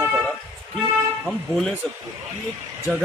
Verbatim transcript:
पड़ा कि हम बोले सबको कि एक जगह